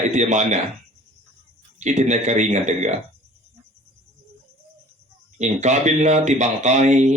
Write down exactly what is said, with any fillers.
iti mana iti nakaringa daga. Ingkabil na ti bangkay